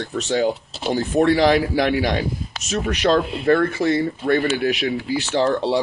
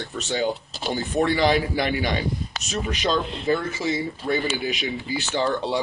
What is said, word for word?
for sale. Only forty-nine ninety-nine. Super sharp, very clean Raven Edition V-Star eleven.